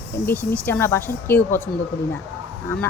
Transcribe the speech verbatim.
বেশি মিষ্টি আমরা বাসার কেউ পছন্দ করি না। আমরা